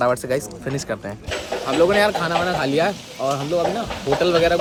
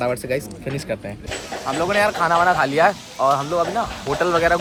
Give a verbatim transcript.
फटाफट से guys finish करते हैं। हम लोगों ने यार खाना वाना खा लिया है और हम लोग अभी ना होटल वगैरह